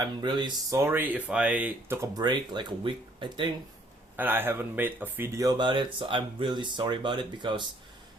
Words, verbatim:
I'm really sorry if I took a break like a week, I think, and I haven't made a video about it, so I'm really sorry about it because